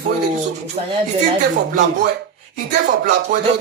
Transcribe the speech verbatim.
for the use of juju. He still take for black boy. He take for black boy.